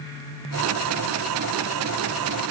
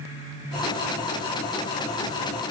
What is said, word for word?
(no speech)